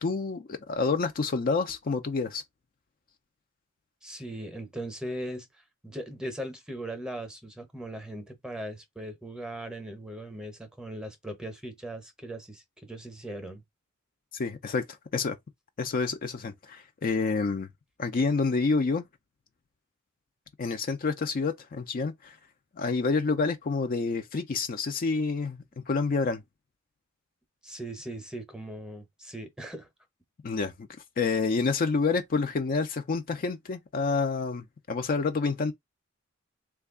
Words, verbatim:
Tú adornas tus soldados como tú quieras. Sí, entonces ya- de esas figuras las usa como la gente para después jugar en el juego de mesa con las propias fichas que, ellas hic- que ellos hicieron. Sí, exacto. Eso, eso es, eso sí. Em, aquí en donde vivo yo, en el centro de esta ciudad, en Chillán, hay varios locales como de frikis. No sé si en Colombia habrán. Sí, sí, sí, como sí. Ya. Eh, y en esos lugares, por lo general, se junta gente a, a pasar el rato pintando.